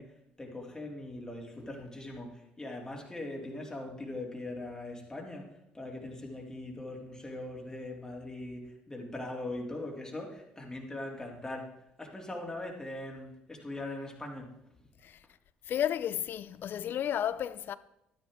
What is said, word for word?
te cogen y lo disfrutas muchísimo. Y además que tienes a un tiro de piedra España para que te enseñe aquí todos los museos de Madrid, del Prado y todo, que eso también te va a encantar. ¿Has pensado una vez en estudiar en España? Fíjate que sí, o sea, sí lo he llegado a pensar.